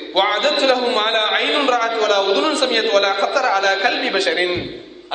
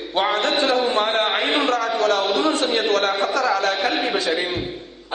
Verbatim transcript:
وَعَدَدْتُ لَهُمْ مَا لَا عَيْنٌ رَأَتْ وَلَا أُذُنٌ سَمِعَتْ وَلَا خَطَرَ عَلَى قَلْبِ بَشَرٍ.